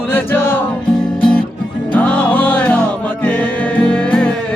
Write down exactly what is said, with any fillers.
ভুলে যাও না হয় আমাকে